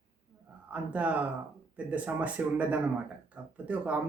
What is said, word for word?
అంత పెద్ద సమస్య ఉండదన్నమాట. కాకపోతే ఒక